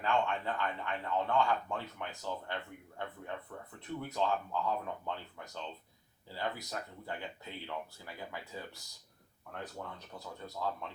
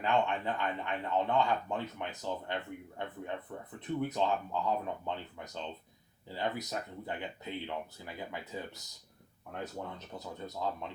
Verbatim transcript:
Now I now I, I I'll now have money for myself every every for for two weeks. I'll have I'll have enough money for myself, and every second week I get paid. I'm saying I get my tips, a nice one hundred plus dollar tips. I'll have money.